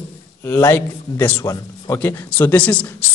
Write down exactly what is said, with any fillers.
like this one. Okay, so this is